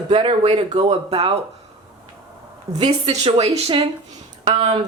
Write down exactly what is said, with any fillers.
better way to go about this situation. Um,